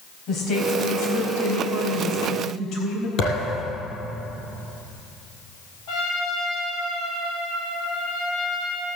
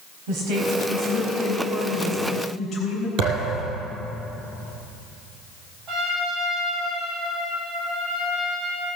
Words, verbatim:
The state is between the